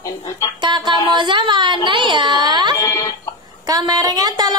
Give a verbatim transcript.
Kakak mau mana ya? Kameranya tolong